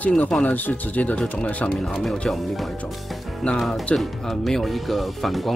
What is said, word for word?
进的话呢是直接的就装在上面，然后没有叫我们另外装。那这里啊、呃、没有一个反光。